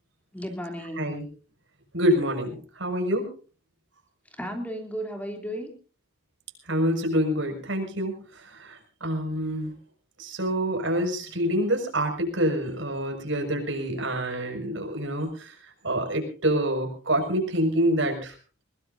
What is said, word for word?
Good morning. Hi, good morning. How are you? I'm doing good. How are you doing? I'm also doing good. Thank you. Um, so I was reading this article uh, the other day, and uh, you know, uh, it uh, got me thinking that